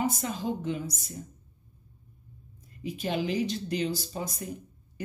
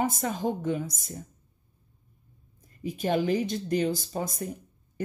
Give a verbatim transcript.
nossa arrogância e que a lei de Deus possa